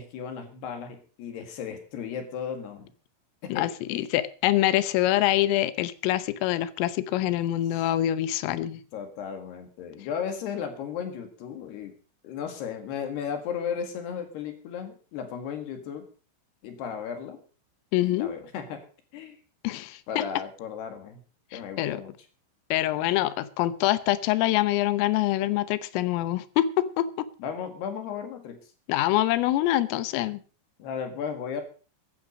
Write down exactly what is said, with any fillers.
esquivan las balas y de- se destruye todo, no. Así, se- es merecedor ahí de el clásico de los clásicos en el mundo audiovisual. Totalmente. Yo a veces la pongo en YouTube y no sé, me, me da por ver escenas de películas, la pongo en YouTube y para verla y la Ujú. veo. Para acordarme, que me gusta Pero, mucho. pero bueno, con toda esta charla ya me dieron ganas de ver Matrix de nuevo. Vamos, vamos a ver Matrix. Vamos a vernos una entonces. Dale, pues voy a